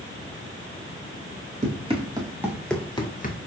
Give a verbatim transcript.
(no speech)